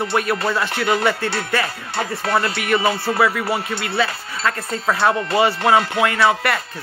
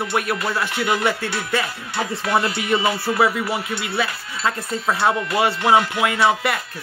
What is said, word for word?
The way it was, I should've left it at that. I just wanna be alone so everyone can relax. I can say for how it was when I'm pointing out that, cause